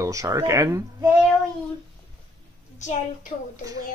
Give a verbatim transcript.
Shark, and very gentle the way